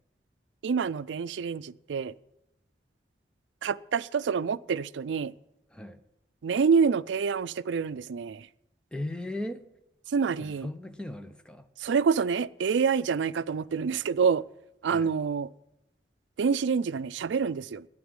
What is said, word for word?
今の電子レンジって買った人、その持ってる人にはい。メニューの提案をしてくれるんですね。えつまー、そり、んな機能あるんですか？それこそね、エーアイ じゃないかと思ってるんですけど、あはい。の、電子レンジがね、喋るんですよ。